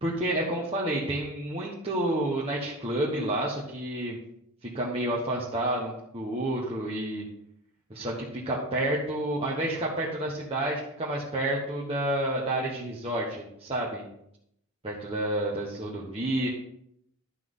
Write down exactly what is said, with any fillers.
Porque é como eu falei, tem muito nightclub lá, só que fica meio afastado um do outro e só que fica perto, ao invés de ficar perto da cidade, fica mais perto da, da área de resort, sabe? Perto da, das rodovias.